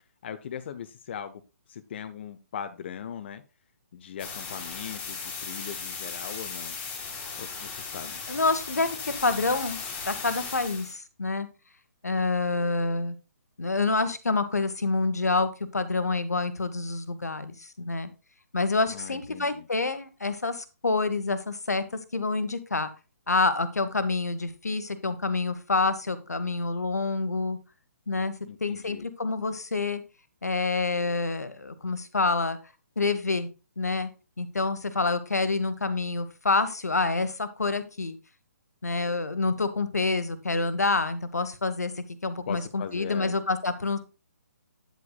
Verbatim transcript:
Aí eu queria saber se isso é algo se tem algum padrão, né, de acampamentos, de trilhas em geral ou não? Ou se você sabe? Eu acho que deve ter padrão para cada país, né. Hã, eu não acho que é uma coisa, assim, mundial, que o padrão é igual em todos os lugares, né. Mas eu acho que Ah, sempre vai entendi. ter essas cores, essas setas que vão indicar: "Ah, aqui é um caminho difícil, aqui é um caminho fácil, é um caminho longo", né. Você tem Entendi. sempre como você, eh, como se fala? Prever, né. Então você fala: "Eu quero ir num caminho fácil, ah, é essa cor aqui", né. "Eu não tô com peso, quero andar, então posso fazer esse aqui que é um pouco mais Posso fazer comprido, mas é. vou passar por um"